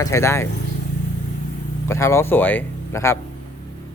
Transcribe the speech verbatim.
ใช้ได้กระทะล้อสวยนะครับ